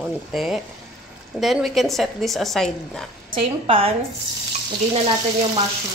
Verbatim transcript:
Konti. Then, we can set this aside na. Same pan, lagay na natin yung mushroom.